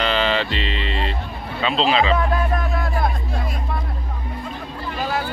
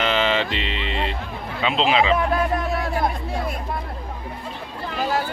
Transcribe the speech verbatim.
di Kampung Arab.